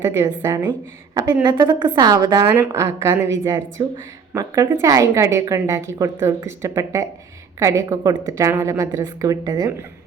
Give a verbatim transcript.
ദിവസമാണ്. അപ്പോൾ ഇന്നത്തതൊക്കെ സാവധാനം ആക്കാമെന്ന് വിചാരിച്ചു. മക്കൾക്ക് ചായയും കടിയൊക്കെ ഉണ്ടാക്കി കൊടുത്തു. അവർക്ക് ഇഷ്ടപ്പെട്ട കടിയൊക്കെ കൊടുത്തിട്ടാണ് അവരെ മദ്രസക്ക് വിട്ടത്.